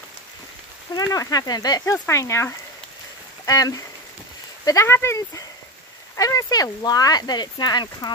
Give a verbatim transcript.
I don't know what happened, but it feels fine now. Um, but that happens, I don't want to say a lot, but it's not uncommon.